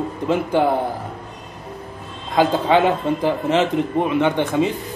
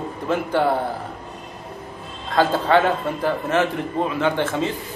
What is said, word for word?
تبقى انت حالتك حاله، فانت في نهايه الاسبوع النهارده خميس